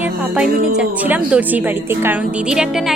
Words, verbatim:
পাপাই মিলে যাচ্ছিলাম দর্জির বাড়িতে, কারণ দিদির একটা